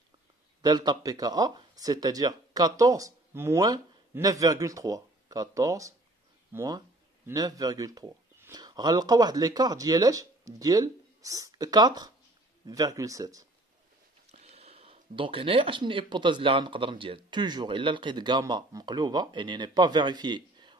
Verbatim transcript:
Delta P K A, c'est-à-dire quatorze moins neuf virgule trois. quatorze moins neuf virgule trois. غنلقى واحد l'écart ديال اش ديال quatre virgule sept. دونك هنايا اش من الهيبوثيز اللي غنقدر ندير توجور الا لقيت غاما مقلوبه يعني ني با فيريفيي